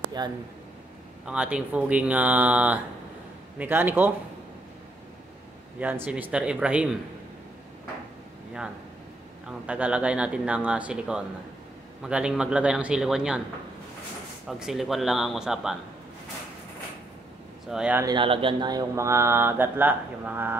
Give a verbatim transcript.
Yan ang ating foging uh, mekaniko. Yan si Mister Ibrahim. Yan ang tagalagay natin ng uh, silicone. Magaling maglagay ng silicone yan. Pag silicone lang ang usapan. So ayan, linalagyan na yung mga gatla, yung mga